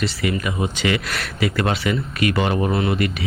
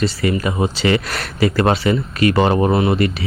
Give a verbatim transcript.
সেমটা হচ্ছে, দেখতে পাচ্ছেন কি বড় বড় নদীর ঢেউ।